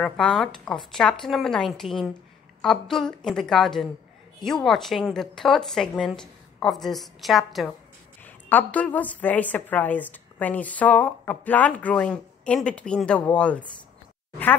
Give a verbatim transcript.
A part of chapter number nineteen, Abdul in the Garden. You watching the third segment of this chapter. Abdul was very surprised when he saw a plant growing in between the walls. Have